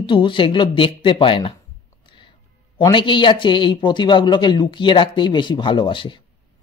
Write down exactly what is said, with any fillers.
কিন্তু সেগুলো দেখতে পায় না। অনেকেই আছে এই প্রতিভাগুলোকে লুকিয়ে রাখতেই বেশি ভালোবাসে।